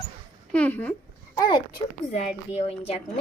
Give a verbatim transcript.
Hı hı. Evet, çok güzel bir oyuncakmış.